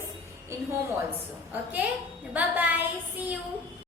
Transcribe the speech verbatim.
in home also. Okay, bye bye, see you.